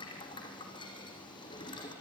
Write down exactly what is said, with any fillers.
(no speech)